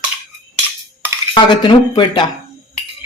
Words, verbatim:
പാകത്തിന് ഉപ്പ് ഇട്ടാ